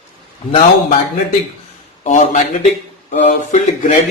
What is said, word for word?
Now magnetic or magnetic uh, field gradient